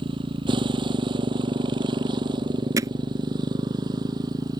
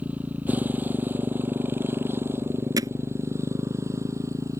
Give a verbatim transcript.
(no speech)